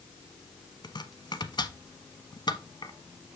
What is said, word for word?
(no speech)